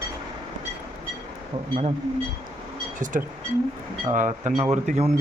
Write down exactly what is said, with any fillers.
madam sister त्यांना वरती घेऊन